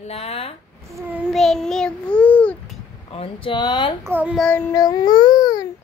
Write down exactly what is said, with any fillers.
La Benebut Oncol Komandungun